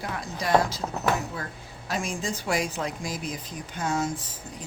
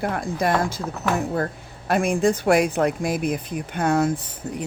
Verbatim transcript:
gotten down to the point where, I mean, this weighs like maybe a few pounds, you